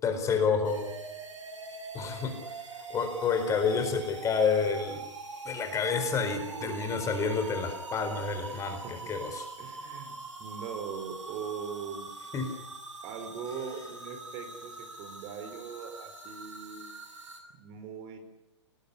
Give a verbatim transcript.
tercer ojo, o, o el cabello se te cae del, de la cabeza y termina saliéndote en las palmas de las manos, qué asqueroso. No, o algo, un efecto secundario así muy